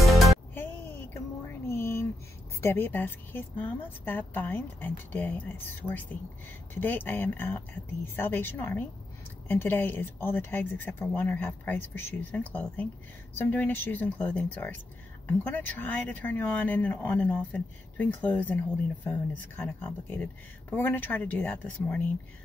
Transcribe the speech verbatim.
Hey, good morning. It's Debbie at Basket Case Mama's Fab Finds, and today I'm sourcing. Today I am out at the Salvation Army, and today is all the tags except for one are half price for shoes and clothing. So I'm doing a shoes and clothing source. I'm going to try to turn you on and on and off, and doing clothes and holding a phone is kind of complicated, but we're going to try to do that this morning.